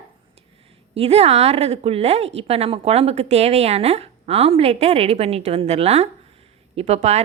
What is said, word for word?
இது ஆறுறதுக்குள்ளே இப்போ நம்ம குழம்புக்கு தேவையான ஆம்லேட்டை ரெடி பண்ணிட்டு வந்துடலாம். இப்போ பாரு